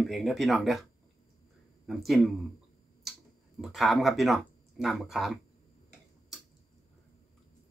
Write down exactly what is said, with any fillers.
เพลงเด้อพี่น้องเด้อน้ำจิ้มมะขามครับพี่น้องน้ำมะขาม